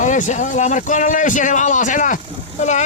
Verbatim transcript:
Älä mene koira löysiä alas, elä! Elä!